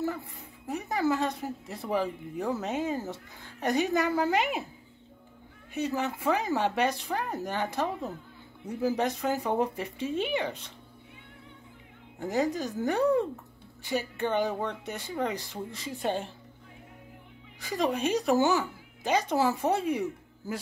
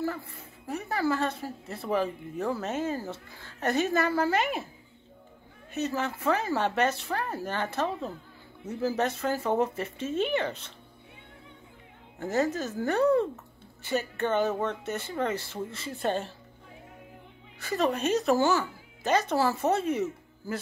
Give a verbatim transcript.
No, he's not my husband. This is well, your man. He's not my man. He's my friend, my best friend. And I told him, we've been best friends for over fifty years. And then this new chick girl that worked there, she's very sweet. She said, she said, he's the one. That's the one for you.